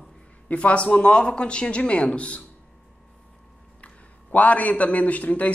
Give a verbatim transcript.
E faço uma nova continha de menos. quarenta menos trinta e